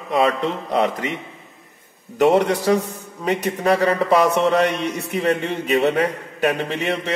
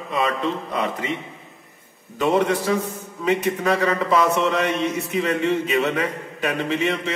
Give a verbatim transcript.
Are to are three. दो resistance में कितना करंट पास हो रहा है ये इसकी वैल्यू गिवन है टेन मिली एम्पेयर।